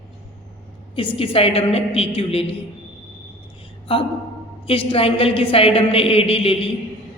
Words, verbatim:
इसकी साइड हमने P Q ले ली। अब इस ट्राइंगल की साइड हमने ए डी ले ली।